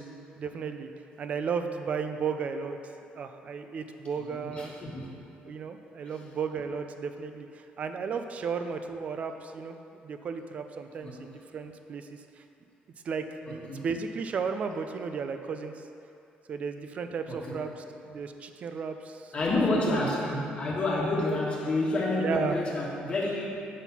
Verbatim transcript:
definitely. And I loved buying burger a lot. Uh, I ate burger, you know, I loved burger a lot, definitely. And I loved shawarma too, or wraps, you know, they call it wrap sometimes in different places. It's like, it's basically shawarma, but you know, they are like cousins. So there's different types of Okay. wraps. There's chicken wraps. I know what you're asking. I know, I know the wraps. They usually Yeah, get uh, very